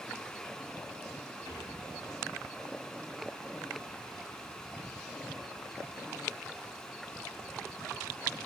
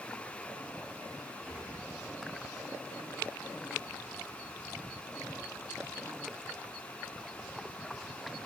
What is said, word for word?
(no speech)